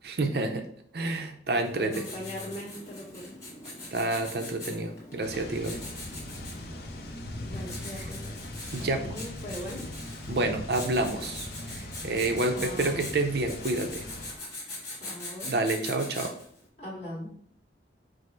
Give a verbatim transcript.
Está entrete. Pagarmente lo puedo. Está, está entretenido. Gracias, tío. Ya. Bueno, hablamos. Eh, igual espero que estés bien. Cuídate. Dale, chao, chao. Hablamos.